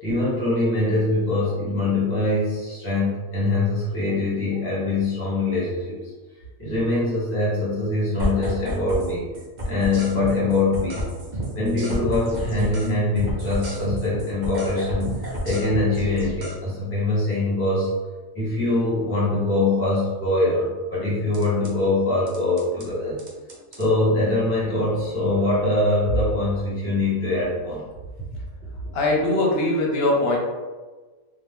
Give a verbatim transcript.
Teamwork truly matters because it multiplies strength, enhances creativity, and builds strong relationships. It reminds us that success is not just about me, and but about we. When people work hand in hand with trust, respect, and cooperation, they can achieve anything. As the famous saying goes, if you want to go fast, go alone. But if you want to go far, go together. So that are my thoughts. So what are the points which you need to add more? I do agree with your point